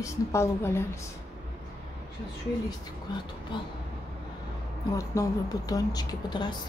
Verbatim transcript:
Здесь на полу валялись. Сейчас еще и листик куда-то упал. Вот новые бутончики подросли.